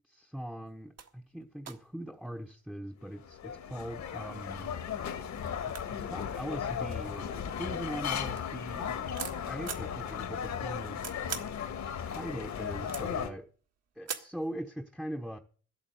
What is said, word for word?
song. I can't think of who the artist is, but it's it's called um, it's called L S D or Cruising on L S D. I actually forget what the song title is, but uh, so it's it's kind of a